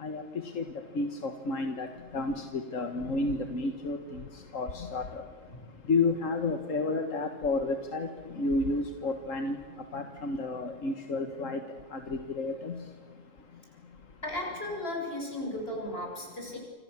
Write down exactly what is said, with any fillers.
I appreciate the peace of mind that comes with uh, knowing the major things are started. Do you have a favorite app or website you use for planning apart from the usual flight aggregators? I actually love using Google Maps to see